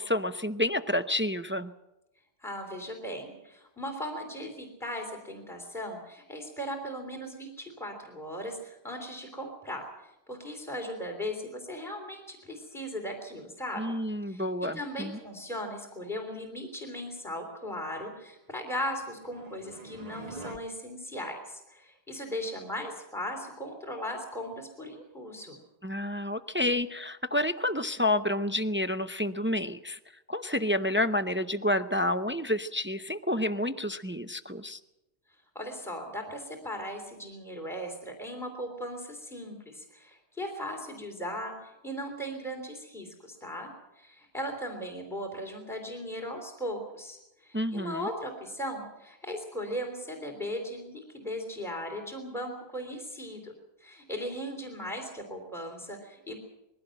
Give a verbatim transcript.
São, assim, bem atrativa? Ah, veja bem. Uma forma de evitar essa tentação é esperar pelo menos vinte e quatro horas antes de comprar, porque isso ajuda a ver se você realmente precisa daquilo, sabe? Hum, E boa. também Uhum. funciona escolher um limite mensal claro para gastos com coisas que não são essenciais. Isso deixa mais fácil controlar as compras por impulso. Ah, ok. Agora, e quando sobra um dinheiro no fim do mês? Qual seria a melhor maneira de guardar ou investir sem correr muitos riscos? Olha só, dá para separar esse dinheiro extra em uma poupança simples, que é fácil de usar e não tem grandes riscos, tá? Ela também é boa para juntar dinheiro aos poucos. E uma Uhum. outra opção é escolher um C D B de liquidez diária de um banco conhecido. Ele rende mais que a poupança e